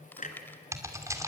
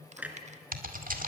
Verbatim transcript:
(no speech)